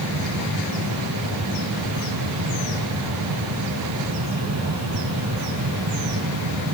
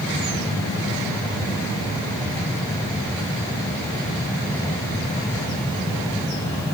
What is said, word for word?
(no speech)